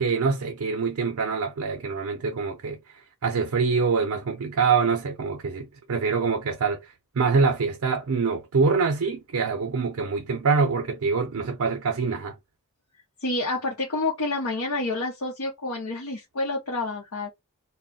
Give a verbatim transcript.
que no sé, que ir muy temprano a la playa, que normalmente como que hace frío o es más complicado, no sé, como que sí, prefiero como que estar más en la fiesta nocturna así, que algo como que muy temprano, porque te digo, no se puede hacer casi nada. Sí, aparte como que la mañana yo la asocio con ir a la escuela o trabajar.